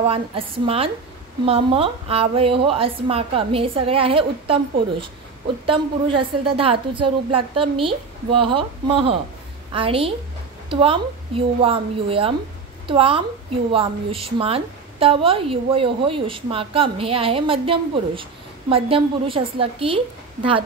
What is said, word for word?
भवान अस्मान मम आवयोः अस्माकं हे सगळे आहे उत्तम पुरुष। उत्तम पुरुष असेल तर धातूचं रूप लागतं मी वह मह। आणि त्वम युवाम यूयम त्वाम युवाम युष्मान तव युवयोः युष्माकम हे आहे मध्यम पुरुष। मध्यम पुरुष असलं की धातू